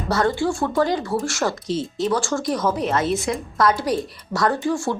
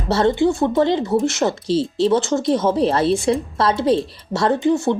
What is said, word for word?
ভারতীয় ফুটবলের ভবিষ্যৎ কি? এবছর কি হবে আইএসএল? কাটবে ভারতীয় ফুটবল